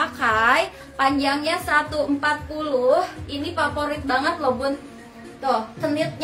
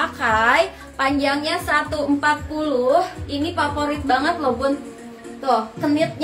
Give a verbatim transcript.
pakai, panjangnya seratus empat puluh. Ini favorit banget loh bun. Tuh, kenitnya